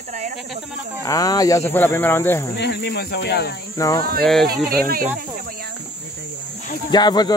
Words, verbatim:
Ah, ya se fue la primera bandeja. No es el mismo encebollado. No, es diferente. Ya fue todo.